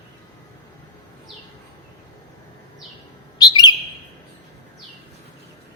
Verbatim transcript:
(no speech)